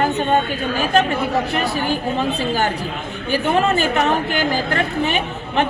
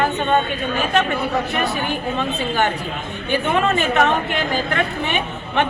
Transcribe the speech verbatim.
विधानसभा के जो नेता प्रतिपक्ष श्री उमंग सिंगार जी, ये दोनों नेताओं के नेतृत्व में